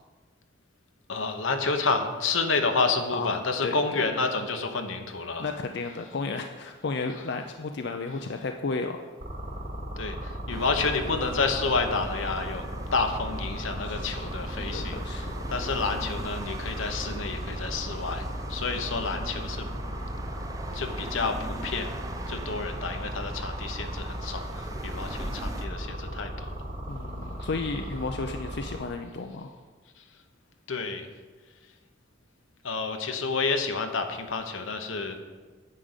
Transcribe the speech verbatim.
呃，篮球场室内的话是木板，哦、但是公园那种就是混凝土了。那肯定的，公园公园篮木地板维护起来太贵了。对，羽毛球你不能在室外打的呀，有大风影响那个球的飞行。但是篮球呢，你可以在室内，也可以在室外，所以说篮球是就比较普遍，就多人打，因为它的场地限制很少，羽毛球场地的限制太多了。嗯，所以羽毛球是你最喜欢的运动吗？对，呃，其实我也喜欢打乒乓球，但是